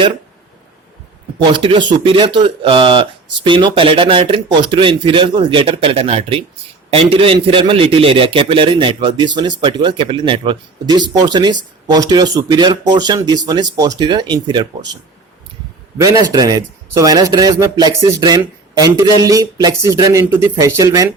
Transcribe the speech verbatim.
posterior superior तो स्प्लेनोपैलेटाइन artery, posterior inferior को greater palatine artery, anterior inferior में little area, capillary network. This one is particular capillary network. This portion is posterior superior portion. This one is posterior inferior portion. Venous drainage. So venous drainage में plexus drain, anteriorly plexus drain into the facial vein,